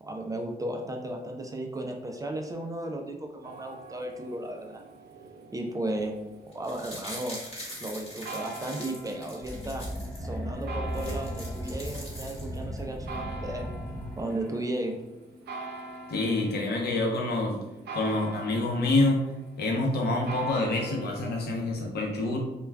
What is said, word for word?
A mí me gustó bastante, bastante ese disco, en especial ese es uno de los discos que más me ha gustado de Chulo, la verdad. Y pues, wow, hermano, lo disfruté bastante y Pegado sí está sonando por todos lados. Donde tú llegues, estás escuchando esa canción para donde tú llegues. Sí, créeme que yo con los, con los amigos míos hemos tomado un poco de beso con esa canción que sacó el Chulo.